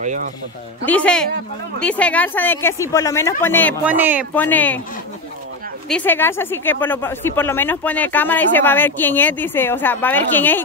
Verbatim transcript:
Dice, dice Garza de que si por lo menos pone, pone, pone, dice Garza si que por lo, si por lo menos pone cámara y se va a ver quién es, dice, o sea, va a ver quién es.